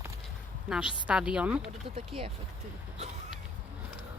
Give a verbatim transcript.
nasz stadion. Może to taki efekt tylko.